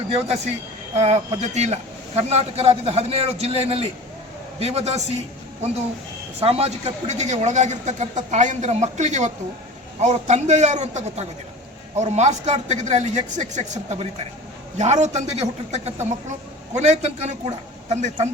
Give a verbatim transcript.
ದೇವದಾಸಿ ಪದ್ಧತಿ ಇಲ್ಲ. ಕರ್ನಾಟಕ ರಾಜ್ಯದ ಹದಿನೇಳು ಜಿಲ್ಲೆಯಲ್ಲಿ ದೇವದಾಸಿ ಒಂದು ಸಾಮಾಜಿಕ ಪಿಡುಗಿಗೆ ಒಳಗಾಗಿರ್ತಕ್ಕಂಥ ತಾಯಂದಿರ ಮಕ್ಕಳಿಗೆ ಇವತ್ತು ಅವರ ತಂದೆ ಯಾರು ಅಂತ ಗೊತ್ತಾಗೋದಿಲ್ಲ. ಅವರು ಮಾರ್ಕ್ಸ್ ಕಾರ್ಡ್ ತೆಗೆದರೆ ಅಲ್ಲಿ ಎಕ್ಸ್ ಎಕ್ಸ್ ಎಕ್ಸ್ ಅಂತ ಬರೀತಾರೆ. ಯಾರೋ ತಂದೆಗೆ ಹುಟ್ಟಿರ್ತಕ್ಕಂಥ ಮಕ್ಕಳು ಕೊನೆ ತನಕನೂ ಕೂಡ ತಂದೆ ತಂದೆ